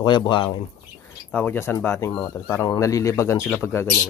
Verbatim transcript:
o kaya buhangin. Tawag dyan sunbatting mga tol. Parang nalilibagan sila pag gaganyan.